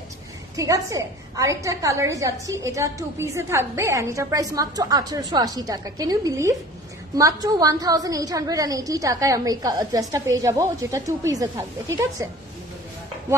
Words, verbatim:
ঠিক আছে, আরেকটা কালারে যাচ্ছি, এটা টু পিসে থাকবে এন্ড এটা প্রাইস মাত্র আঠারোশো আশি টাকা। Can you believe? মাত্র one thousand eight hundred and এইটি টাকায় আমরা এই ড্রেসটা পেয়ে যাবো, যেটা টু পিসে থাকবে। ঠিক আছে,